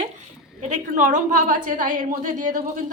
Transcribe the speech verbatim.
এটা একটু নরম ভাব আছে, তাই এর মধ্যে দিয়ে দেবো কিন্তু